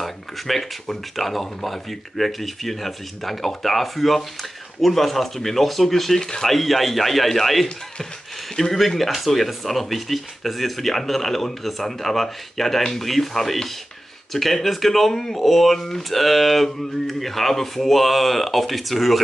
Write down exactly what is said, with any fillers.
geschmeckt. Und da nochmal wirklich vielen herzlichen Dank auch dafür. Und was hast du mir noch so geschickt? Hei, hei, hei, hei, hei. Im Übrigen, ach so, ja, das ist auch noch wichtig. Das ist jetzt für die anderen alle uninteressant. Aber ja, deinen Brief habe ich zur Kenntnis genommen und ähm, habe vor, auf dich zu hören.